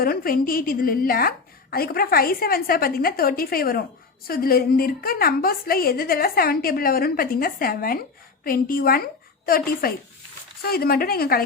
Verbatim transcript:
வரும், twenty eight இதில் இல்லை. அதுக்கப்புறம் ஃபைவ் செவன்ஸாக பார்த்தீங்கன்னா தேர்ட்டி ஃபைவ் வரும். ஸோ இதில் இந்த இருக்க நம்பர்ஸில் எது இதெல்லாம் செவன் டேபிளில் வரும்னு பார்த்தீங்கன்னா seven, twenty one, thirty five. So இது மட்டும் நீங்கள் கலெக்ட்